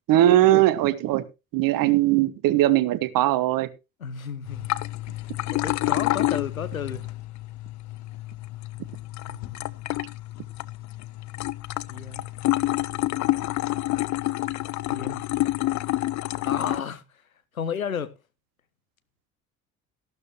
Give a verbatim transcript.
À, ôi ôi như anh tự đưa mình vào từ khó rồi. có có từ có từ yeah. Yeah. À, không nghĩ ra được.